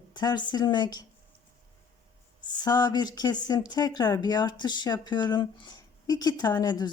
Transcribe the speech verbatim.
ters ilmek, sağ bir kesim, tekrar bir artış yapıyorum. iki tane düz